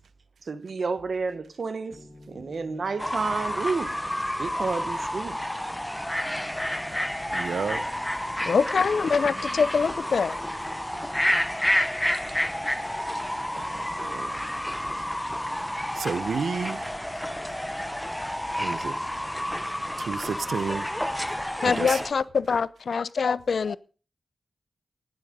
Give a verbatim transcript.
to be over there in the twenties, and then nighttime, ooh, it's gonna be sweet. Yeah. Okay, I'm gonna have to take a look at that. So we, what is it, two sixteen? Have y'all talked about Cash App and